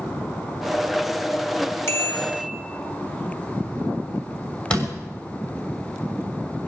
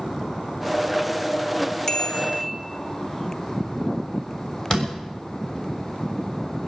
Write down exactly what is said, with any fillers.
(no speech)